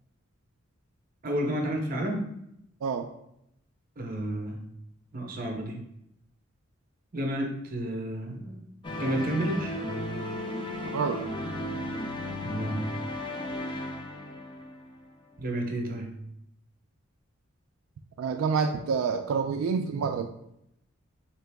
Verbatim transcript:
اول جامعه اتعملت في العالم. اه. آه... لا صعبه دي. جامعه آه... جامعه كامبريدج. غلط. آه، جامعه ايه طيب؟ آه، جامعة آه، قرويين في المغرب.